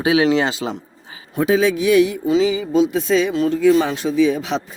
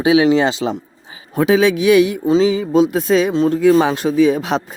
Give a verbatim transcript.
হোটেলে নিয়ে আসলাম। হোটেলে গিয়েই উনি বলতেছে মুরগির মাংস দিয়ে ভাত